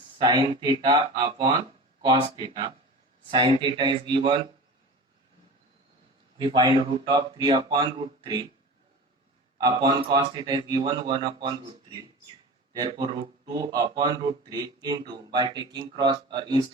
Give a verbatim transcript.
sin theta upon cos theta. Sin theta is given, we find root of three upon root three. Upon cos theta is given one upon root three. Therefore root two upon root three into, by taking cross uh, instead